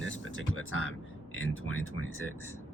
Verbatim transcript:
this particular time in twenty twenty-six.